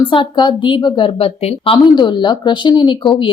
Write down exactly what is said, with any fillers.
காம்சாட்கா தீப கர்ப்பத்தில் அமைந்துள்ள கிருஷ்ணனிகோவ்